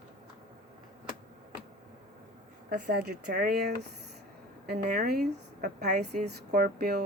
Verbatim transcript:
a Sagittarius, an Aries, a Pisces, Scorpio,